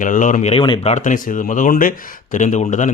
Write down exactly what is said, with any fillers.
எல்லோரும் இறைவனை பிரார்த்தனை செய்து முதற்கொண்டு தெரிந்து கொண்டுதான்